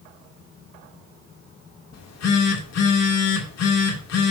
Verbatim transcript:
(no speech)